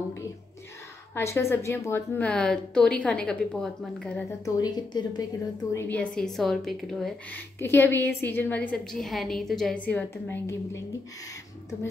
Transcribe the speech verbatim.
आजकल सब्जियां बहुत, तोरी खाने का भी बहुत मन कर रहा था। तोरी कितने रुपए किलो? तोरी भी ऐसे ही सौ रुपये किलो है, क्योंकि अभी ये सीजन वाली सब्जी है नहीं, तो जाहिर सी बात है महंगी मिलेंगी। तो मैं